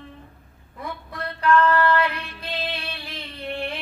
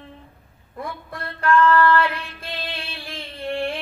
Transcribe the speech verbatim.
उपकार के लिए